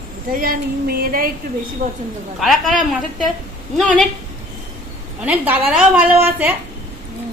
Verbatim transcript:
এটা জানি মেয়েরাই একটু বেশি পছন্দ করে। কারা কারা মাছের তেল না অনেক অনেক দাদারাও ভালোবাসে,